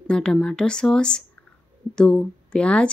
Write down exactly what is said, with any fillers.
टमाटर सॉस, दो प्याज